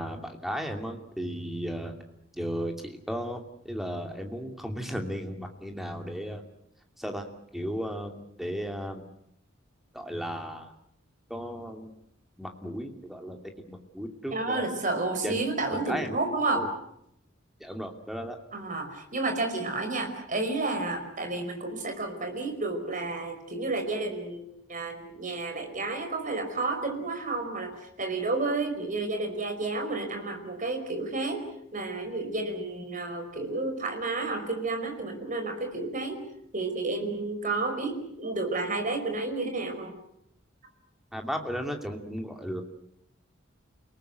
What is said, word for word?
À, bạn gái em á thì ờ, giờ chỉ có ý là em muốn không biết là nên ăn mặc như nào để ờ, sao ta kiểu ờ, để ờ, gọi là có mặt mũi, gọi là thể hiện mặt mũi trước Cho nó lịch ờ, sự một gia xíu đình đáp con ứng gái tình em. huống đúng không? Ừ, dạ đúng rồi, đó đó đó. À, nhưng mà cho chị hỏi nha, ý là tại vì mình cũng sẽ cần phải biết được là kiểu như là gia đình à, nhà bạn gái có phải là khó tính quá không, mà là tại vì đối với ví dụ như là gia đình gia giáo mà nên ăn mặc một cái kiểu khác, mà ví dụ gia đình ờ, kiểu thoải mái hoặc là kinh doanh đó thì mình cũng nên mặc cái kiểu khác, thì thì em có biết được là hai bác bên ấy như thế nào không? Hai bác ở đó nó chồng cũng gọi là